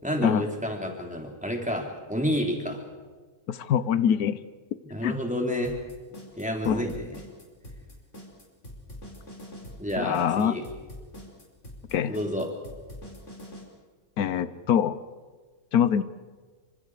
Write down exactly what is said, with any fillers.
なんで思いつかなかったんだろう。あれか、おにぎりか。そう、おにぎり。なるほどね。いや、むずいね。じゃあ、次。OK。どうぞ。えーっと、じゃあまず